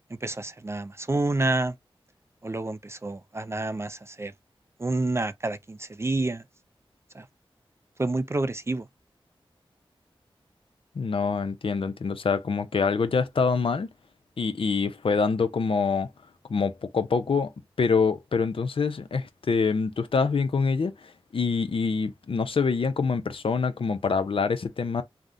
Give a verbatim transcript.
empezó a hacer nada más una, o luego empezó a nada más hacer una cada quince días. O sea, fue muy progresivo. No, entiendo, entiendo. O sea, como que algo ya estaba mal y, y fue dando como, como poco a poco, pero, pero entonces, este, tú estabas bien con ella y, y no se veían como en persona, como para hablar ese tema.